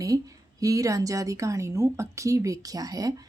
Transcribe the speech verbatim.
ਨੇ ਹੀਰ ਰਾਂਝਾ ਦੀ ਕਹਾਣੀ ਨੂੰ ਅੱਖੀ ਵੇਖਿਆ ਹੈ।